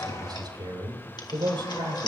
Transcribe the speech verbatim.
This is carried. For those who ask